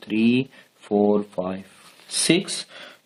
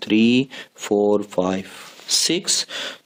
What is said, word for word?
three, four, five, six.